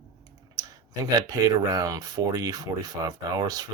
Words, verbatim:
I think I paid around forty, forty-five dollars for